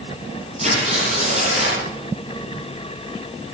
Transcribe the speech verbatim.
(no speech)